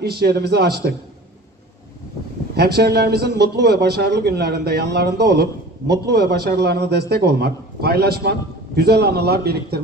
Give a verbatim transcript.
İş yerimizi açtık. Hemşerilerimizin mutlu ve başarılı günlerinde yanlarında olup, mutlu ve başarılarına destek olmak, paylaşmak, güzel anılar biriktirmek,